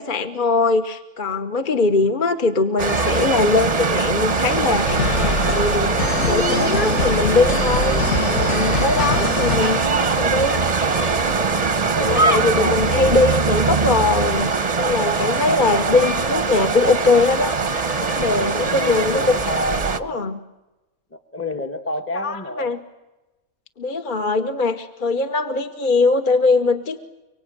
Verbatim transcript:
Sạn thôi, còn mấy cái địa điểm á, thì tụi mình sẽ là lên trên mạng thấy là địa điểm nổi tiếng á, thì mình đi thôi. Còn cái đó thì mình mình đi. Tại vì tụi mình hay đi Mỹ Tho rồi, nên là cảm thấy là đi lúc nào cũng ok hết á. Thì cái cái đường nó cũng ổn à. Cái này là nó to chán Đó, lắm nhưng mà mà biết rồi, nhưng mà thời gian đâu mà đi nhiều, tại vì mình chỉ